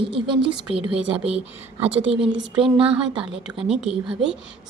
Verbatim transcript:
Evenly spread হয়ে যাবে। আর যদি ইভেনলি স্প্রেড না হয় তাহলে একটুখানি এইভাবে